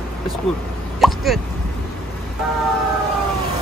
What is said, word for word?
It's good. It's good.